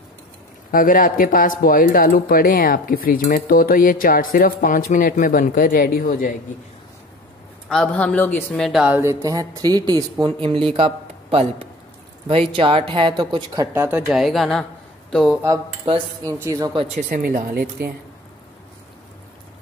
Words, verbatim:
अगर आपके पास बॉइल्ड आलू पड़े हैं आपकी फ्रिज में तो तो ये चाट सिर्फ पाँच मिनट में बनकर रेडी हो जाएगी। अब हम लोग इसमें डाल देते हैं थ्री टीस्पून इमली का पल्प। भाई चाट है तो कुछ खट्टा तो जाएगा ना, तो अब बस इन चीज़ों को अच्छे से मिला लेते हैं।